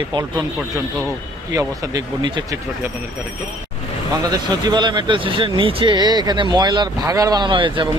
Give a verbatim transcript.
পল্টন পর্যন্ত কি অবস্থা দেখবো, নিচের চিত্রটি আপনাদের আরেকটু। বাংলাদেশ সচিবালয় মেট্রো স্টেশনের নিচে এখানে ময়লার ভাগাড় বানানো হয়েছে এবং